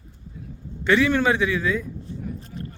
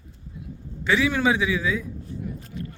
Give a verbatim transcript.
பெரிய மீன் மாதிரி தெரியுது.